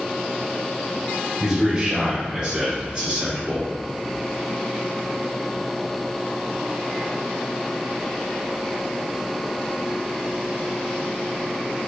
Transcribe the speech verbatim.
He's very shy, I said, susceptible.